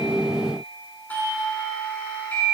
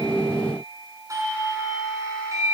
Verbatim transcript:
(no speech)